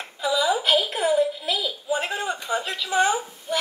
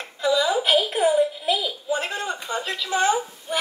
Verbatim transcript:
Hello? Hey, girl, it's me. Want to go to a concert tomorrow?